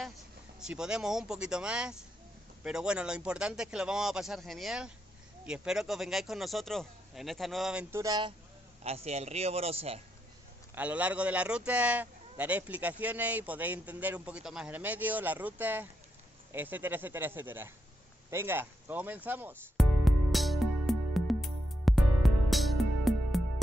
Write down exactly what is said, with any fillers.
Si podemos un poquito más. Pero bueno, lo importante es que lo vamos a pasar genial. Y espero que os vengáis con nosotros en esta nueva aventura hacia el río Borosa. A lo largo de la ruta daré explicaciones y podéis entender un poquito más el medio, la ruta, etcétera, etcétera, etcétera. Venga, comenzamos.